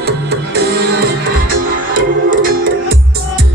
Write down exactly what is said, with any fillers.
(no speech)